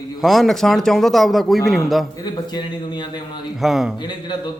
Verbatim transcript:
ਹਾਂ ਨੁਕਸਾਨ ਚਾਹੁੰਦਾ ਤਾਂ ਆਪਦਾ ਕੋਈ ਵੀ ਨਹੀਂ ਹੁੰਦਾ। ਇਹਦੇ ਬੱਚੇ ਨੇ ਨਹੀਂ ਦੁਨੀਆ ਤੇ ਆਉਣਾ ਦੀ। ਹਾਂ ਇਹਨੇ ਜਿਹੜਾ ਦੁੱਧ